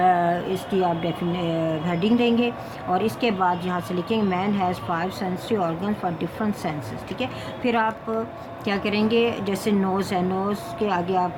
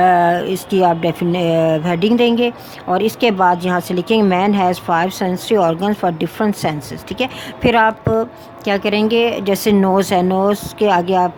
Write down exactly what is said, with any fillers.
इसकी आप definite heading देंगे और इसके बाद यहाँ से लिखेंगे man has five sensory organs for different senses. ठीक है, फिर आप क्या करेंगे, जैसे नोज़ है, नोज़ के आगे आप